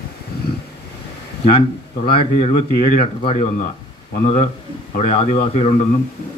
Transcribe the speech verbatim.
ഞാൻ തൊള്ളായിരത്തി എഴുപത്തി ഏഴിൽ അട്ടപ്പാടി വന്നതാണ് വന്നത് അവിടെ ആദിവാസികളുണ്ടെന്നും